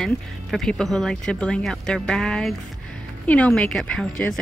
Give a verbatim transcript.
for people who like to bling out their bags, you know, makeup pouches.